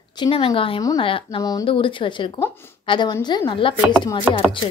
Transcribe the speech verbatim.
சின்ன வெங்காயமும் நம்ம வந்து உரிச்சு வச்சிருக்கோம். அதை வந்து நல்லா பேஸ்ட் மாதிரி அரைச்சி